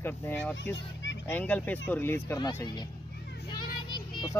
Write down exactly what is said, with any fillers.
करते हैं और किस एंगल पे इसको रिलीज़ करना चाहिए। तो सब